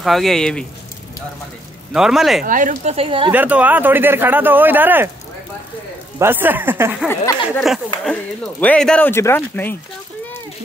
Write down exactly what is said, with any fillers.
खा गया ये भी। नॉर्मल है भाई, रुक तो सही जरा। इधर तो आ, थोड़ी देर खड़ा तो हो इधर बस। वे इधर हो जिब्रान। नहीं